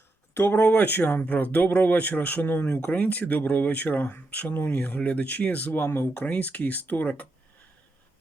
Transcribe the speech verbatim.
Доброго вечора, брат. Доброго вечора, шановні українці, доброго вечора, шановні глядачі. З вами український історик